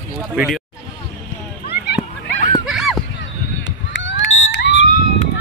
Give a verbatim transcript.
video